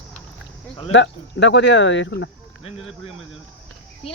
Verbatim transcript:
దా కొద్దిగా వేసుకుందా